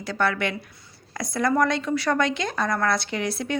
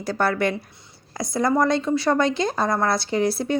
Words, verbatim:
নিতে পারবেন। আসসালামু আলাইকুম সবাইকে। আর আমার আজকের রেসিপি